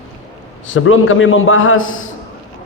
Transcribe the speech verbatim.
Sebelum kami membahas